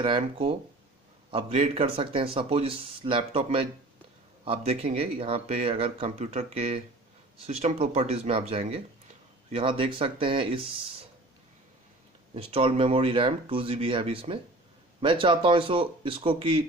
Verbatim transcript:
RAM को upgrade कर सकते हैं। सपोज इस लैपटॉप में आप देखेंगे यहाँ पे, अगर कंप्यूटर के सिस्टम प्रॉपर्टीज में आप जाएंगे, यहाँ देख सकते हैं इस install memory RAM to G B है अभी इसमें। मैं चाहता हूँ इसको इसको कि